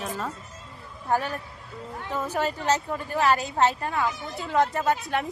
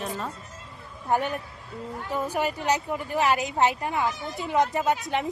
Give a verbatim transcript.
জন্য ভালো তো সবাই একটু লাইক করে দেবো। আর এই ভাইটা না প্রচুর লজ্জা পাচ্ছিল, আমি